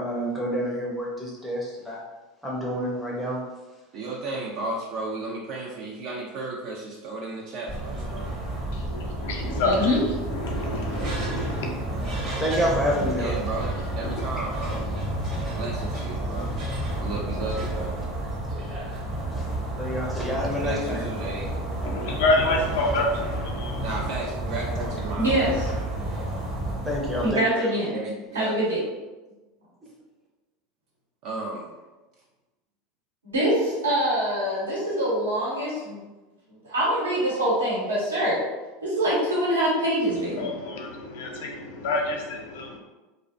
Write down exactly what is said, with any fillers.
uh, go down here and work this desk that I'm doing right now. Do your thing, boss, bro. We're gonna be praying for you. If you got any prayer requests, just throw it in the chat. Mm-hmm. Thank y'all for having me. Yeah, bro. Every time, bro. Blessings to you, bro. Look, we love you, bro. Thank y'all. So y'all have a nice day. Congratulations, bro. Nah, thanks. Congratulations, mom. Yes. Thank you. Congrats again. Have a good day. Um. This uh, this is the longest. I'm gonna read this whole thing, but sir, this is like two and a half pages, baby. Yeah, take digest it.